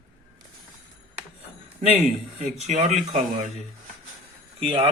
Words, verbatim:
नहीं, एक चीज और लिखा हुआ है कि आप